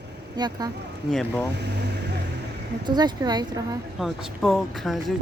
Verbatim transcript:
Jaka? Niebo. No to zaśpiewaj trochę. Chodź pokażę